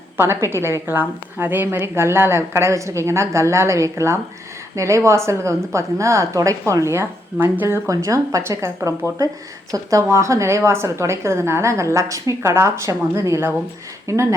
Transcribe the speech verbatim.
பணப்பெட்டியில் வைக்கலாம். அதே மாதிரி கல்லால் கடை வச்சுருக்கீங்கன்னா கல்லால் வைக்கலாம். நிலைவாசல்கள் வந்து பார்த்திங்கன்னா துடைப்போம் இல்லையா, மஞ்சள் கொஞ்சம் பச்சை கற்பூரம் போட்டு சுத்தமாக நிலைவாசல் துடைக்கிறதுனால அங்கே லக்ஷ்மி கடாட்சம் வந்து நிலவும். இன்னும்